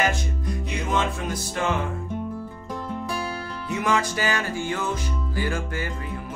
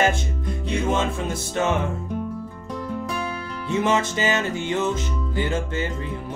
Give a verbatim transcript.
You'd won from the start. You marched down to the ocean, lit up every